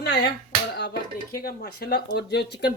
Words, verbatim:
बनाया और आप देखिएगा माशाल्लाह। और जो चिकन